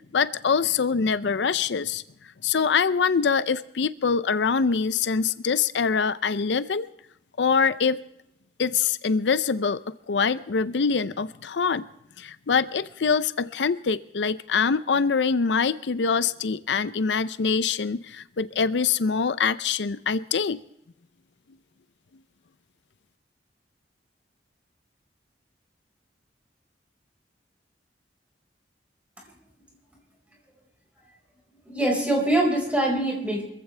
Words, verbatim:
but also never rushes. So I wonder if people around me sense this era I live in, or if it's invisible, a quiet rebellion of thought. But it feels authentic, like I'm honoring my curiosity and imagination with every small action I take. Yes, your way of describing it makes